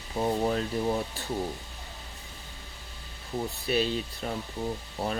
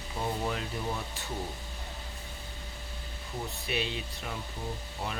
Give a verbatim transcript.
for World War Two. Who say Trump on